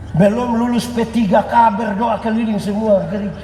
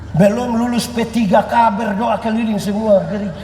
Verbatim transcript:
Belum lulus P tiga K berdoa keliling semua gereja.